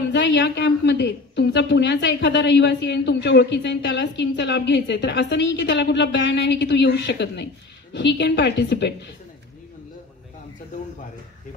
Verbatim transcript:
समजा या कॅम्पमध्ये तुमचा पुण्याचा एखादा रहिवासी आहे, तुमच्या ओळखीचा आहे, त्याला स्कीमचा लाभ घ्यायचा आहे, तर असं नाही की त्याला कुठला बॅन आहे की तू येऊ शकत नाही. He can participate.